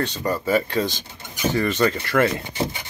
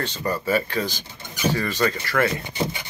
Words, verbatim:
Curious about that because see, there's like a tray.